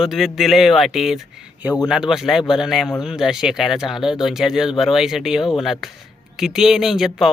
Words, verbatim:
दूध बीत दिलंय वाटीत. हे उन्हात बसलाय बरं नाही म्हणून, जरा शेकायला चांगलं. दोन चार दिवस बरं व्हायसाठी हो उन्हात. किती आहे ना इंच्यात पाव